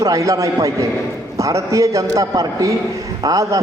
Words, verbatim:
राहिला नाही पाहिजे. भारतीय जनता पार्टी आज